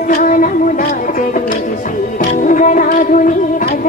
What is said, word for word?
ध्यानमुला चढ़ी श्री रंगनाथुनी